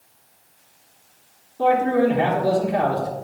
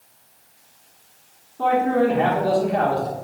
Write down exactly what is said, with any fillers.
So I threw in half a dozen cows.